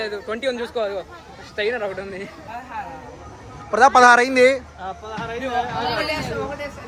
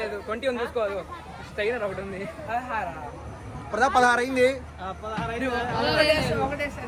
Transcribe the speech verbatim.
Twenty ఉంది చూసుకో, strainer ఒకటి ఉంది. పదహారు పదహారు అయింది.